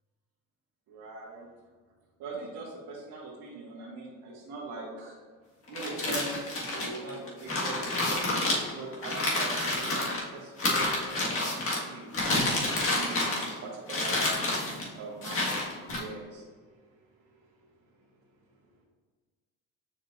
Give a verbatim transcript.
Right. Well, this is just a personal opinion. I mean, it's not like no parents will have to take care of it. But I think yes.